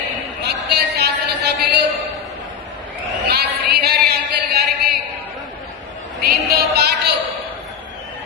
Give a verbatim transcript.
భక్త శాసనసభ్యులు మా శ్రీహరి అంకల్ గారికి దీంతో పాటు